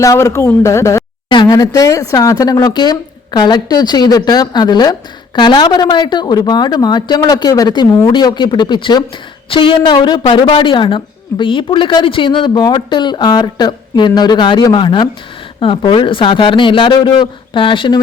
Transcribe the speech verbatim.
എല്ലാവർക്കും ഉണ്ട്. അങ്ങനത്തെ സാധനങ്ങളൊക്കെ കളക്ട് ചെയ്തിട്ട് അതിൽ കലാപരമായിട്ട് ഒരുപാട് മാറ്റങ്ങളൊക്കെ വരുത്തി മൂടിയൊക്കെ പിടിപ്പിച്ച് ചെയ്യുന്ന ഒരു പരിപാടിയാണ്. അപ്പോൾ ഈ പുള്ളിക്കാരി ചെയ്യുന്നത് ബോട്ടിൽ ആർട്ട് എന്നൊരു കാര്യമാണ്. അപ്പോൾ സാധാരണ എല്ലാവരും ഒരു പാഷന്